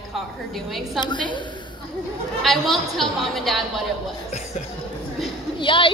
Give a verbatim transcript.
caught her doing something. I won't tell mom and dad what it was. Yikes.